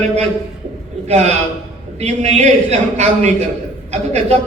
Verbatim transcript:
Team नाही आहे इसलिए हम काम नहीं करते. आता त्याचा